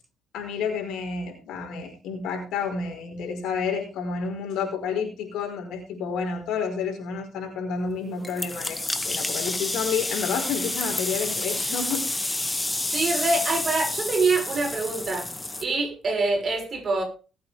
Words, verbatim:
A mí lo que me, pa, me impacta o me interesa ver es como en un mundo apocalíptico, en donde es tipo, bueno, todos los seres humanos están afrontando un mismo problema, que es el apocalipsis zombie, en verdad se empiezan a pelear entre ellos. Sí, re, ay, pará, yo tenía una pregunta, y eh, es tipo,